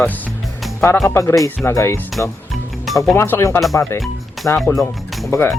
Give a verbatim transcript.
para kapag race na guys, no, pag pumasok yung kalapate, nakakulong. Kumbaga,